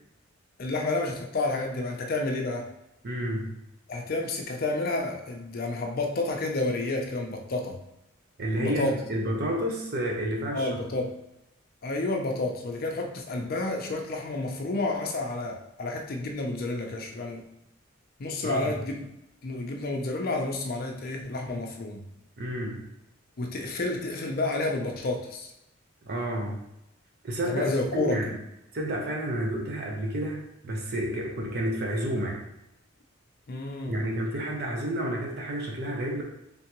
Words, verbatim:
اللحمه لا مش هتحطها على الحاجات دي، ما انت تعمل ايه بقى؟ امم. هتمسك هتعملها يعني هتبططها كده دوريات كده مبططه. اللي هي البطاطا. البطاطس اللي فيها اه الشر. البطاطا. ايوه البطاطس، وبعد كده تحط في قلبها شويه لحمه مفرومه مثلا على على حته جبنه موتزاريلا كده يعني، نص معلقه اه. جب... جبنه موتزاريلا على نص معلقه ايه لحمه مفرومه. امم. وتقفل تقفل بقى عليها بالبطاطس. اه. تصدق تعملها زي الكوره فعلا. كده. تصدق فعلا انا دوقتها قبل كده، بس ك- كنت- كانت في عزومه. يعني امم. كان في حد عازمنا وانا اكلت حاجه شكلها غريب.